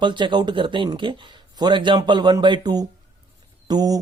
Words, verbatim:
Checkout करते हैं इनके। For example one by two, to